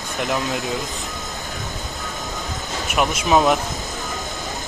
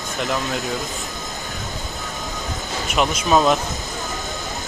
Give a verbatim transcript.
Selam veriyoruz. Çalışma var.